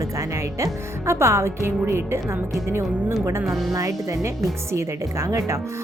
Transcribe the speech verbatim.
എടുക്കാനായിട്ട്. ആ പാവയ്ക്കയും കൂടി ഇട്ട് നമുക്കിതിനെ ഒന്നും കൂടെ നന്നായിട്ട് തന്നെ മിക്സ് ചെയ്തെടുക്കാം കേട്ടോ.